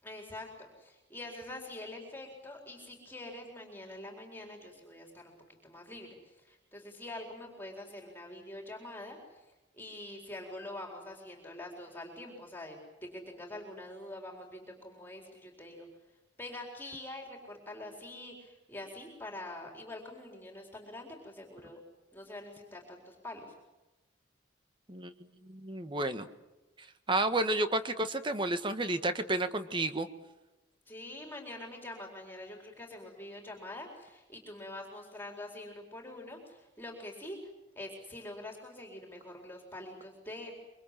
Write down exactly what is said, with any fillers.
Exacto. Y haces así el efecto y si quieres, mañana en la mañana yo sí voy a estar un poquito más libre. Entonces si algo me puedes hacer una videollamada y si algo lo vamos haciendo las dos al tiempo, o sea, de, de que tengas alguna duda, vamos viendo cómo es y yo te digo, pega aquí ay, recórtalo así y así para, igual como el niño no es tan grande, pues seguro no se va a necesitar tantos palos. Mm, Bueno. Ah, bueno, yo cualquier cosa te molesto, Angelita, qué pena contigo. Sí, mañana me llamas, mañana yo creo que hacemos videollamada y tú me vas mostrando así uno por uno. Lo que sí es si logras conseguir mejor los palitos de